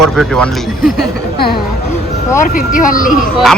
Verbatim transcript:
four fifty only. four fifty only.